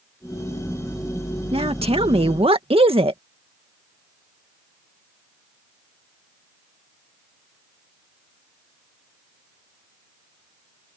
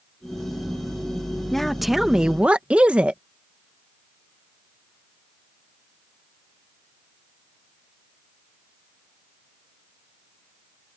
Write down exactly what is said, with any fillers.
Now tell me, what is it?